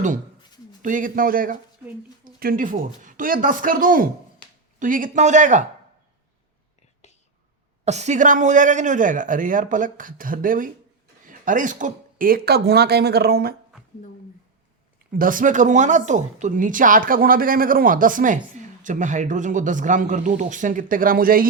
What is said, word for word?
दूं तो ये कितना हो जाएगा ट्वेंटी फोर, तो ये दस कर दूं तो ये कितना हो जाएगा अस्सी ग्राम हो जाएगा कि नहीं हो जाएगा। अरे यार पलक दे भाई, अरे इसको एक का गुणा कहीं में कर रहा हूं मैं, दस में करूंगा ना तो तो नीचे आठ का गुणा भी कहीं में करूंगा दस में। जब मैं हाइड्रोजन को दस ग्राम कर दूं तो ऑक्सीजन कितने ग्राम हो जाएगी